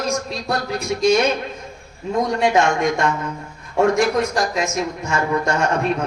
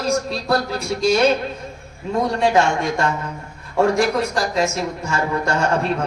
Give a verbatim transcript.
इस पीपल वृक्ष के मूल में डाल देता हूँ और देखो इसका कैसे उद्धार होता है। अभी